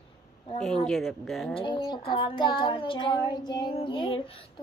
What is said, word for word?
Angel of God. Angel of God, guard you.